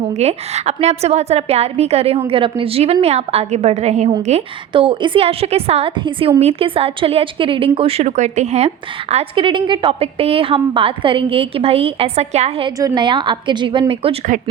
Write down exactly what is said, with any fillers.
होंगे, अपने आप से बहुत सारा प्यार भी कर रहे होंगे और अपने जीवन में आप आगे बढ़ रहे होंगे। तो इसी आशा के साथ, इसी उम्मीद के साथ चलिए आज की रीडिंग को शुरू करते हैं। आज की रीडिंग के टॉपिक पे हम बात करेंगे कि भाई ऐसा क्या है जो नया आपके जीवन में कुछ घटने